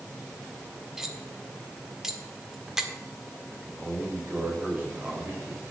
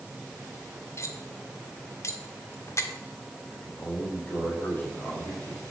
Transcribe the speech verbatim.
Only enjoy her.